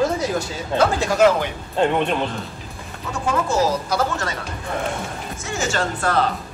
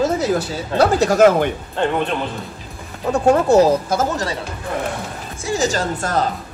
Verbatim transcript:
これだけ言わして、舐めてかからん方がいいよ。はい、もちろんもちろん。ほんとこの子ただもんじゃないからね。セリネちゃんさ